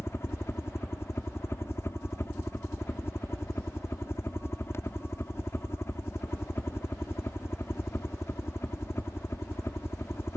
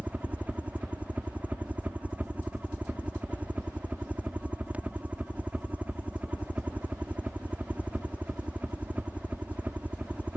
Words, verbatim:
(no speech)